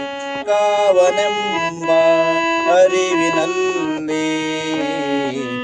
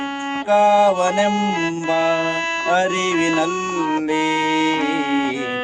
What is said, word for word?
ಕಾವನೆಂಬ ಅರಿವಿನಲ್ಲಿ